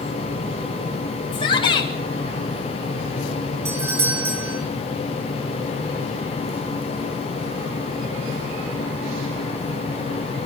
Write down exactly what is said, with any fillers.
Stop it!